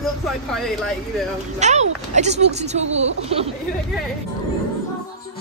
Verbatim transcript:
Looks like I like, you know. Like... Ow! I just walked into a wall. Are you okay?